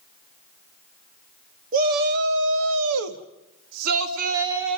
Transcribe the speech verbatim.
Woo! Sophie!